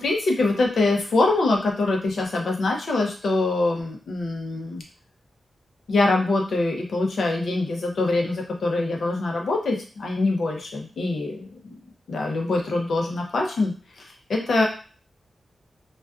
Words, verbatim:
В принципе, вот эта формула, которую ты сейчас обозначила, что м, я работаю и получаю деньги за то время, за которое я должна работать, а не больше, и да, любой труд должен оплачен, это